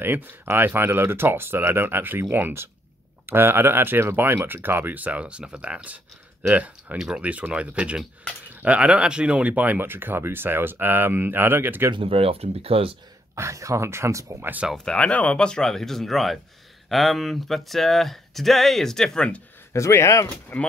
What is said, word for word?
I find a load of toss that I don't actually want. Uh, I don't actually ever buy much at car boot sales. That's enough of that. Ugh, I only brought these to annoy the pigeon. Uh, I don't actually normally buy much at car boot sales. Um, I don't get to go to them very often because I can't transport myself there. I know, I'm a bus driver who doesn't drive. Um, but uh, today is different, as we have my